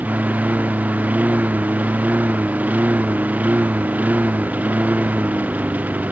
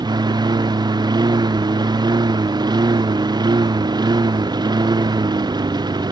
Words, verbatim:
(no speech)